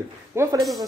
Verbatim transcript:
Como eu falei pra